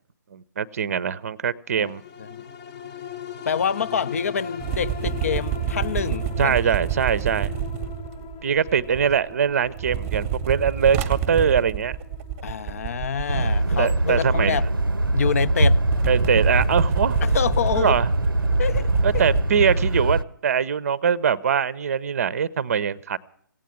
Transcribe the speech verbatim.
ก็จริงอ่ะนะมันก็เกมแปลว่าเมื่อก่อนพี่ก็เป็นเด็กติดเกมท่านหนึ่งใช่ใช่ใช่ใช่พี่ก็ติดไอ้นี่แหละเล่นร้านเกมเขียนพวกเล่นอันเลิร์เคาน์เตอร์อะไรเงี้ยอ่าแต่แต่สมัยอยู่ในเต็ดในเต็ดอ่ะเอ้าเหรอเออแต่พี่ก็คิดอยู่ว่าแต่อายุน้องก็แบบว่านี่แล้วนี่แหละเอ๊ะทำไมยังทัน